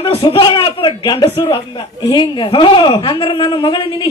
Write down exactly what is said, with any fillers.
ಸುಧಾರಣ ಗಂಡಸರು ಅಂದ ಹಿಂಗ ಅಂದ್ರ ನನ್ನ ಮಗಳ ನಿನಗೆ